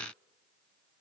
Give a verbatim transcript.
(no speech)